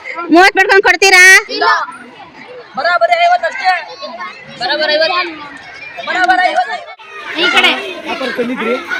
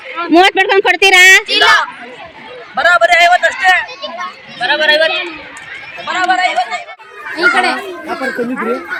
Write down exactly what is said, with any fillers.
ಮೂವತ್ತು ಬಿಡ್ಕೊಂಡು ಕೊಡ್ತೀರಾ? ಬರಾಬರಿ ಐವತ್ತು ಅಷ್ಟೇ. ಬರಾಬರಿ ಐವತ್ತು. ಬರಾಬರಿ ಐವತ್ತು. ಈ ಕಡೆ